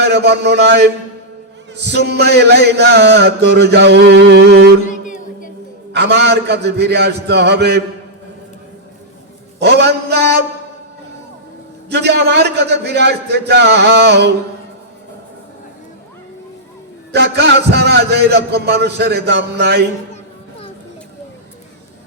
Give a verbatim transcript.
বর্ণনায় সুম্মা ইলাইনা তুরজাউন, আমার কাছে ফিরে আসতে হবে। ও বান্দা, যদি আমার কাছে ফিরে আসতে চাও, টাকা ছাড়া যে এরকম মানুষের দাম নাই।